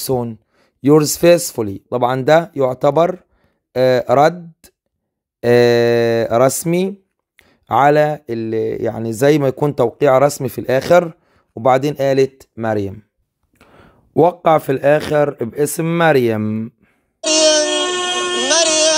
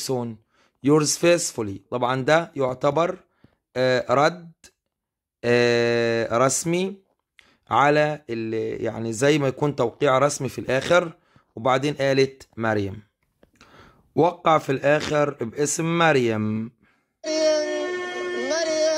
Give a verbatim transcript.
soon yours faithfully. طبعا ده يعتبر آه رد آه رسمي على يعني زي ما يكون توقيع رسمي في الآخر. وبعدين قالت مريم، وقع في الآخر باسم مريم.